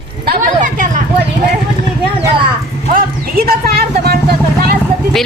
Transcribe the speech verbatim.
त्याला